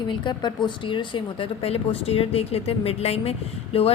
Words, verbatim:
मिलकर पर posterior same होता है। तो पहले पोस्टीरियर देख लेते हैं। मिड लाइन में लोअर